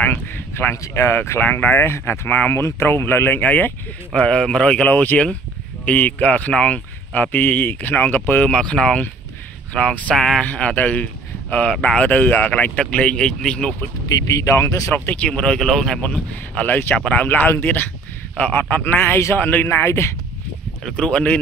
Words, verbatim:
ខ្លាំងខ្លាំងដែរអាថ្មមុនត្រូមលើលេងអីហ៎một trămគីឡូជាងពីខ្នងពីខ្នងកពើមកខ្នងខ្នងសាទៅដើរទៅកន្លែងទឹកលេងអីនេះនោះពីពីដងទៅស្រុកទៅជាmột trămគីឡូថ្ងៃមុនឥឡូវចាប់ដើមឡើងទៀតអត់អត់ណាយសោះអនុណាយទេគ្រូអនុ